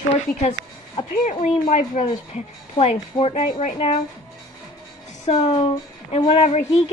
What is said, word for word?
short because apparently my brother's p playing Fortnite right now. So, and whenever he